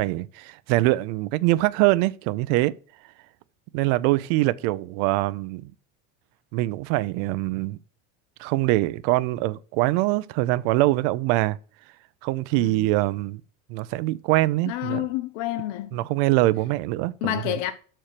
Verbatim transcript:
phải rèn luyện một cách nghiêm khắc hơn ấy, kiểu như thế. Nên là đôi khi là kiểu ờ, mình cũng phải ừm, không để con ở quá nó thời gian quá lâu với cả ông bà, không thì ừm, nó sẽ bị quen ấy, nó quen rồi. nó không nghe lời bố mẹ nữa, kiểu như Mà kể thế. cả